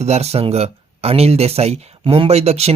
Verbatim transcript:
मतदारसंघ, अनिल देसाई, मुंबई दक्षिण.